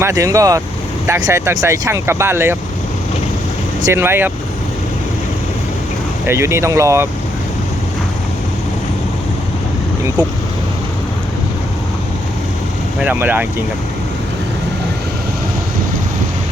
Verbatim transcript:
มาถึงก็ตักใส่ตักใส่ช่างกลับบ้านเลยครับเซ็นไว้ครับแต่อยู่นี่ต้องรอกินคุกไม่ธรรมดาจริงครับ